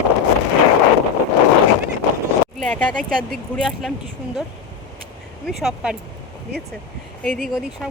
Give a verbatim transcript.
একা একাই চারদিক ঘুরে আসলাম, কি সুন্দর। আমি সব পারি, ঠিক আছে, এইদিক ওদিক সব